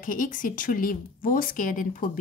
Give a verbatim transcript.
K X it should leave wo square then po